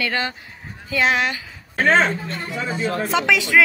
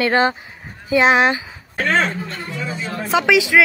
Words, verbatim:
यहाँ सबै